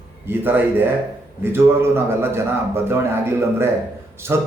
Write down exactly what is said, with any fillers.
ಈ ಥರ ಇದೆ. ನಿಜವಾಗ್ಲೂ ನಾವೆಲ್ಲ ಜನ ಬದಲಾವಣೆ ಆಗಲಿಲ್ಲ ಅಂದರೆ ಸತ್